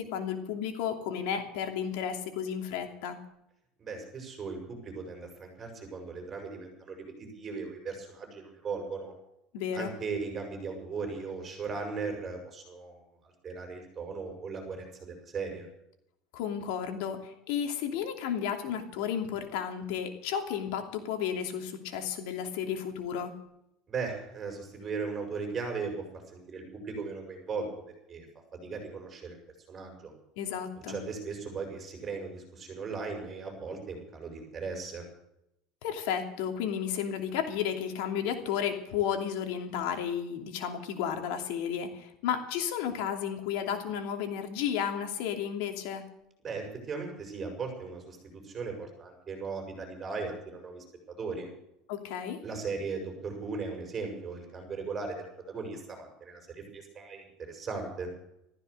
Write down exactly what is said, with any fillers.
quando il pubblico, come me, perde interesse così in fretta? Beh, spesso il pubblico tende a stancarsi quando le trame diventano ripetitive o i personaggi non evolvono. Vero? Anche i cambi di autori o showrunner possono alterare il tono o la coerenza della serie. Concordo. E se viene cambiato un attore importante, ciò che impatto può avere sul successo della serie futuro? Beh, eh, sostituire un autore chiave può far sentire il pubblico meno coinvolto perché fa fatica a riconoscere il personaggio. Esatto. Succede spesso poi che si creino discussioni online e a volte un calo di interesse. Perfetto, quindi mi sembra di capire che il cambio di attore può disorientare, i- diciamo, chi guarda la serie, ma ci sono casi in cui ha dato una nuova energia a una serie invece? Beh, effettivamente sì, a volte una sostituzione porta anche nuova vitalità e attira nuovi spettatori. Ok? La serie Doctor Who ne è un esempio, il cambio regolare del protagonista mantiene la serie fresca e interessante.